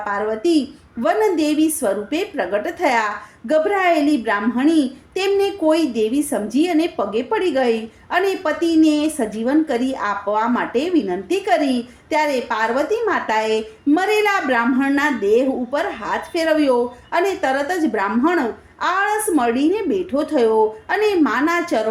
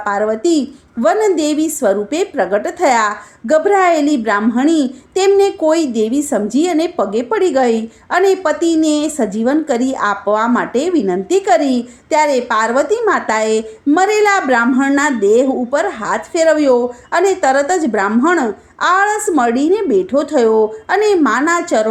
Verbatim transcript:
પાર્વતી વનદેવી સ્વરૂપે પ્રગટ થયા. ગભરાયેલી બ્રાહ્મણી તેમને કોઈ દેવી સમજી અને પગે પડી ગઈ અને પતિને સજીવન કરી આપવા માટે વિનંતી કરી. ત્યારે પાર્વતી માતાએ મરેલા બ્રાહ્મણના દેહ ઉપર હાથ ફેરવ્યો અને તરત જ બ્રાહ્મણ આળસ મળીને બેઠો થયો અને માના ચરણો